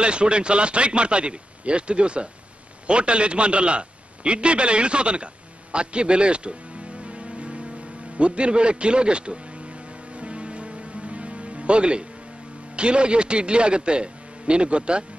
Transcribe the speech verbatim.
Students ಎಲ್ಲ strike ಮಾಡ್ತಾ ಇದೀವಿ. ಎಷ್ಟು ದಿವಸ? ಹೋಟೆಲ್ ಯಜಮಾನ್ರಲ್ಲ ಇಡ್ಲಿ ಬೆಲೆ ಇಳಿಸೋ ತನಕ. ಅಕ್ಕಿ ಬೆಲೆ ಎಷ್ಟು? ಉದ್ದಿನ ಬೇಳೆ ಕಿಲೋಗೆ ಎಷ್ಟು? ಹೋಗ್ಲಿ, ಕಿಲೋಗೆ ಎಷ್ಟು ಇಡ್ಲಿ ಆಗುತ್ತೆ ನಿನಗ್ ಗೊತ್ತಾ?